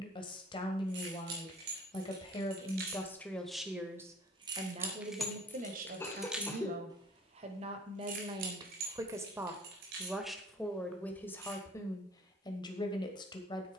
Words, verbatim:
astoundingly wide, like a pair of industrial shears. And that would have been the finish of Captain Nemo, had not Ned Land, quick as thought, rushed forward with his harpoon and driven its dreadful